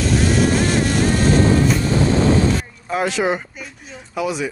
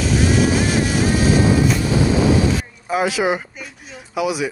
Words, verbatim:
Alright, sure. Thank you. How was it?